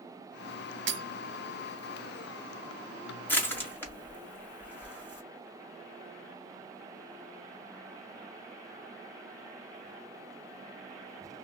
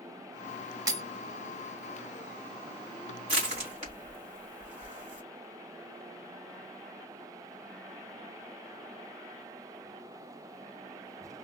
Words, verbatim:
(no speech)